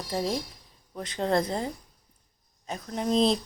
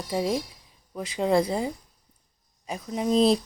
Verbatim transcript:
তাড়াতাড়ি পরিষ্কার হয়ে যায়। এখন আমি